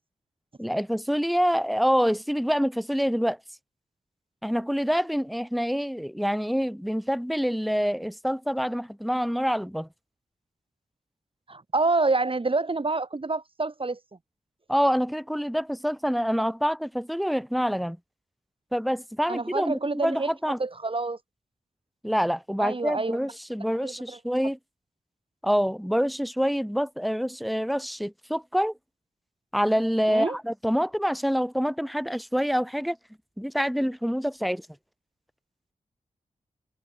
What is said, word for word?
لا الفاصوليا، اه سيبك بقى من الفاصوليا دلوقتي. احنا كل ده بن... احنا ايه يعني ايه بنتبل ال- الصلصه بعد ما حطيناها على النار على البصل. اه يعني دلوقتي انا بقى كنت بقى في الصلصه لسه. اه انا كده كل ده في الصلصه، انا انا قطعت الفاصوليا وركناها على جنب، فبس بعمل انا كده فاكره وبكون كل ده ان برضه هي حاطه. خلصت خلاص. لا لا، وبعد كده ايوه ايوه برش فاكره كل برش ده إن هي خلصت. شويه. اه برش شويه بص رش رشه سكر على ال... أمم. على الطماطم، عشان لو الطماطم حادقه شويه او حاجه دي تعدل الحموضه بتاعتها.